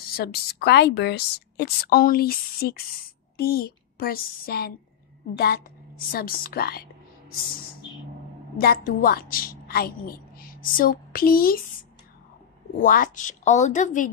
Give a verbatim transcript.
subscribers, it's only sixty percent that subscribe, that watch, I mean. So please watch all the videos.